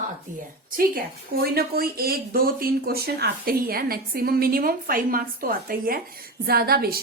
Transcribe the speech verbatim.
आती है। ठीक है, कोई ना कोई एक दो तीन क्वेश्चन आते ही है, मैक्सिमम मिनिमम फाइव मार्क्स तो आता ही है, ज्यादा बेशक